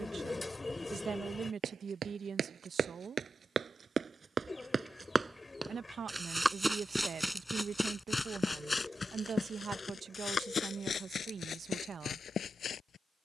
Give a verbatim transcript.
Is there no limit to the obedience of the soul? An apartment, as we have said, had been retained beforehand, and thus he had but to go to San Mircos Hotel.